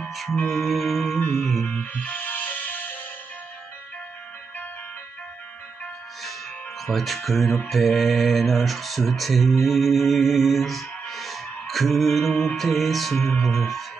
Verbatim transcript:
true. Crois-tu que nos peines un jour se taisent, que nos plaies se referment?